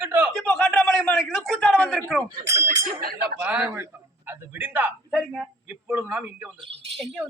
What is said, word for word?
இப்போ கண்டமலை மாநிலத்தில் கூத்தாட வந்திருக்கிறோம். அது விடிந்தா சரிங்க. இப்பொழுது நாம் இங்க வந்திருக்கோம்.